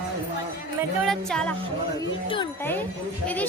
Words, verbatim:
మెట్ట కూడా చాలా హైట్ ఉంటాయి. ఇది